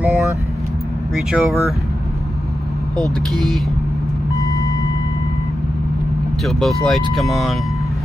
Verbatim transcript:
more, reach over, hold the key until both lights come on.